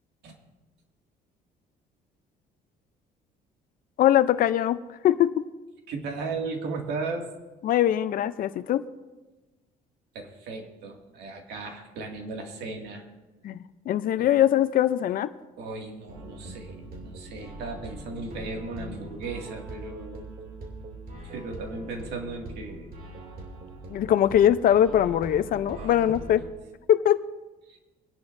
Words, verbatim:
Hola, tocayo. ¿Qué tal? ¿Cómo estás? Muy bien, gracias. ¿Y tú? Perfecto. Eh, Acá planeando la cena. ¿En serio? ¿Ya sabes qué vas a cenar? Hoy no, no sé, no sé. Estaba pensando en pedirme una hamburguesa, pero, pero también pensando en que Como que ya es tarde para hamburguesa, ¿no? Bueno, no sé.